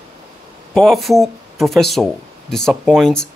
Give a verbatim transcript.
Powerful professor disappoints